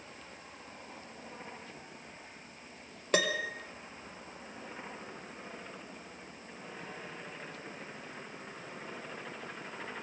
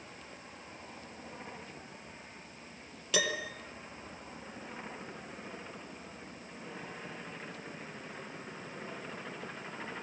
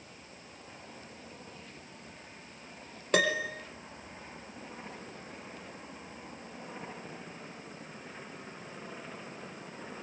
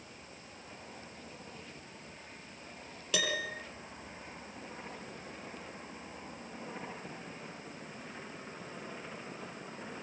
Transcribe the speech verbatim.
(no speech)